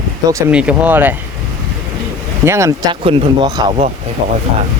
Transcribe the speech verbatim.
โลกสำนีก็พ่อแหละย่างอันจักคุณเพิ่นบ่เขาบ่ไปขอไฟฟ้า